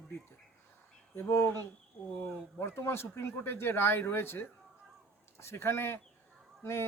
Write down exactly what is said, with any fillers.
দিতে। এবং বর্তমান সুপ্রিম কোর্টের যে রায় রয়েছে সেখানে